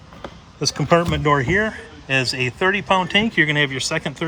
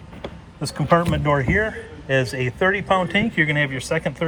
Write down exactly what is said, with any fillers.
This compartment door here is a thirty pound tank. You're going to have your second thirty